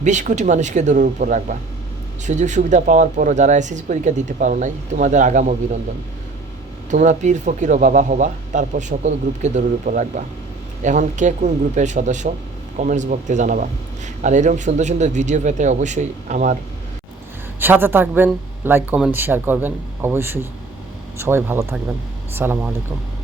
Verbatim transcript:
বিশ কোটি মানুষকে দৌড়ের উপর রাখবা। সুযোগ সুবিধা পাওয়ার পরও যারা এসএসসি পরীক্ষা দিতে পারো নাই, তোমাদের আগাম অভিনন্দন। তোমরা পীর ফকির ও বাবা হবা, তারপর সকল গ্রুপকে দৌড়ের উপর রাখবা। এখন কে কোন গ্রুপের সদস্য কমেন্টস বক্সে জানাবা। আর এরকম সুন্দর সুন্দর ভিডিও পেতে অবশ্যই আমার সাথে থাকবেন, লাইক কমেন্ট শেয়ার করবেন। অবশ্যই সবাই ভালো থাকবেন। আসসালামু আলাইকুম।